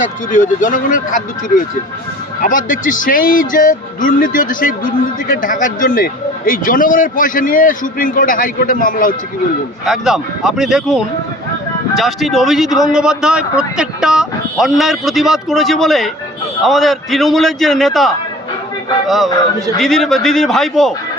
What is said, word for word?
চুরি হয়েছে, জনগণের খাদ্য চুরি হয়েছে। আবার দেখছি সেই যে দুর্নীতি হচ্ছে সেই দুর্নীতিকে ঢাকার জন্য এই জনগণের পয়সা নিয়ে সুপ্রিম কোর্টে হাইকোর্টে মামলা হচ্ছে, কি বলবেন? একদম, আপনি দেখুন জাস্টিস অভিজিৎ গঙ্গোপাধ্যায় প্রত্যেকটা অন্যায়ের প্রতিবাদ করেছে বলে আমাদের তৃণমূলের যে নেতা দিদির দিদির ভাইপো